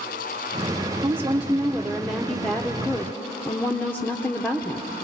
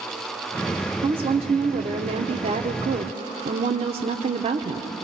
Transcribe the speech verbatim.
How is one to know whether a man be bad or good, when one knows nothing about him?